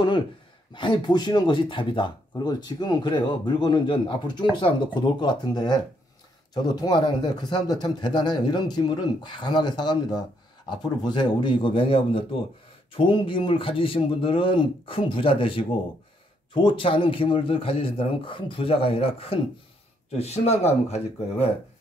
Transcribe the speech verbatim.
물건을 많이 보시는 것이 답이다. 그리고 지금은 그래요. 물건은 전 앞으로 중국 사람도 곧 올 것 같은데 저도 통화를 하는데 그 사람들 참 대단해요. 이런 기물은 과감하게 사갑니다. 앞으로 보세요. 우리 이거 매니아분들도 좋은 기물 가지신 분들은 큰 부자 되시고 좋지 않은 기물들 가지신다면 큰 부자가 아니라 큰 실망감을 가질 거예요. 왜?